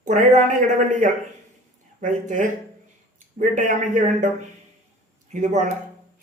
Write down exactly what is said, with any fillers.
குறைவான இடைவெளிகள் வைத்து வீட்டை அமைக்க வேண்டும். இதுபோல்